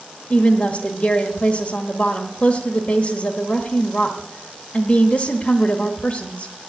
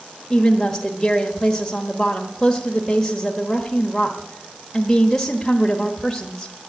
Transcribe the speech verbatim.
Even thus did Geryon place us on the bottom, close to the bases of the rough-hewn rock, and being disencumbered of our persons,